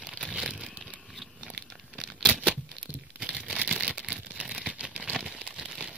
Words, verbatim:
(no speech)